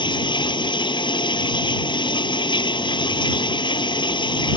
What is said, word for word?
(no speech)